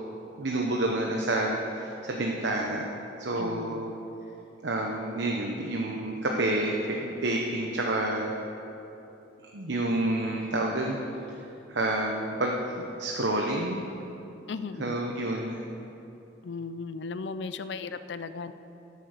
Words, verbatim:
binubuga-baga sa sa bintana. So, um, yun yung yung kape, baking, tsaka yung tawag dun, ah, pag-scrolling. Mhm. So, yun. Mm, alam mo medyo mahirap talaga